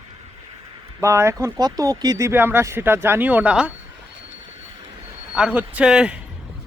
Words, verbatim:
বা এখন কত কি দিবে আমরা সেটা জানিও না। আর হচ্ছে